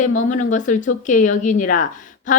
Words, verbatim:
머무는 것을 좋게 여기니라.